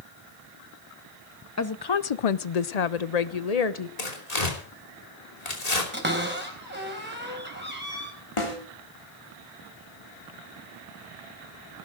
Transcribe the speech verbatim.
As a consequence of this habit of regularity,